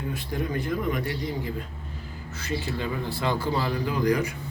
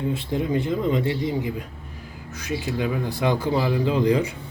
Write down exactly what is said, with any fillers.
gösteremeyeceğim ama dediğim gibi şu şekilde böyle salkım halinde oluyor.